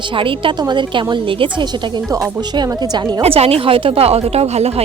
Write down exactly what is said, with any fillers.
শাড়িটা তোমাদের কেমন লেগেছে সেটা কিন্তু অবশ্যই আমাকে জানিও। জানি হয়তো বা অতটাও ভালো হয়